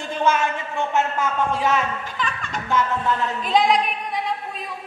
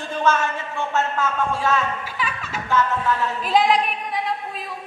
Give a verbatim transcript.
Gigiwain niyo, tropa ng papa ko yan. Tanda-tanda na rin. Ilalagay ko na lang po yung